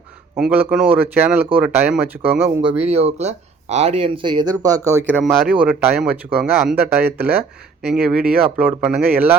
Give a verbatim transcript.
உங்களுக்குன்னு ஒரு சேனலுக்கு ஒரு டைம் வச்சுக்கோங்க. உங்கள் வீடியோவுக்குள்ள ஆடியன்ஸை எதிர்பார்க்க வைக்கிற மாதிரி ஒரு டைம் வச்சுக்கோங்க. அந்த டயத்தில் நீங்கள் வீடியோ அப்லோட் பண்ணுங்கள். எல்லா